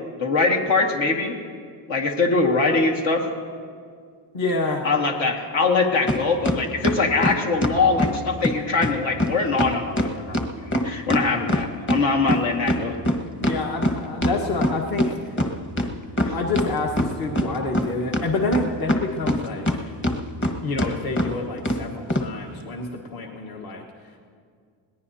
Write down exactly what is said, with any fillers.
The writing parts, maybe. Like if they're doing writing and stuff. Yeah. I'll let that. I'll let that go. But like if it's like actual law, like stuff that you're trying to like learn on, we're not having that. I'm not. I'm not letting that go. Yeah, I, that's what I, I think. I just asked the student why they did it, and but then it, then it becomes like, you know, if they do it like several times, when's the point when you're like,